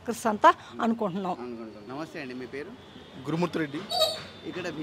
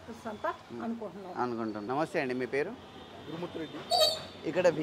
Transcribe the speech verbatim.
అంతా అనుకుంటున్నాం అనుకుంటున్నాం నమస్తే అండి, మీ పేరు? గురుమూర్తి రెడ్డి. ఇక్కడ